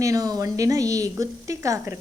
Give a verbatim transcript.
నేను వండిన ఈ గుత్తి కాకరకాయ